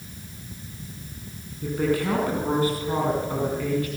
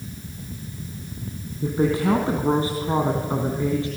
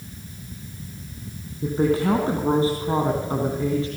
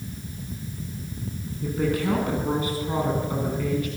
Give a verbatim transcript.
If they count the gross product of an aged